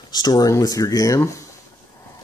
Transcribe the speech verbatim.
storing with your game.